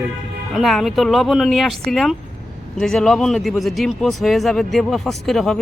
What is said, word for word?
না আমি তো লবণও নিয়ে আসছিলাম, যে যে লবণও দিব, যে ডিম পোচ হয়ে যাবে দেবো, ফস করে হবে।